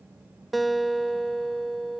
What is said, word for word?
(no speech)